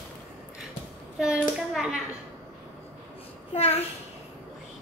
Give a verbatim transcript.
Rồi các bạn ạ. Này.